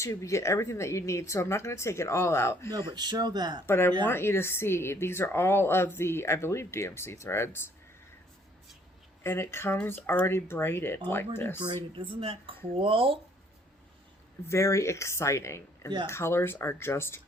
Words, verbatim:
tube, you get everything that you need. So I'm not going to take it all out. No, but show that. But I yeah. want you to see, these are all of the, I believe, D M C threads. And it comes already braided already like this. Already braided. Isn't that cool? Very exciting. And yeah. the colors are just